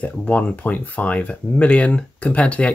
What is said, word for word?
one point five million compared to the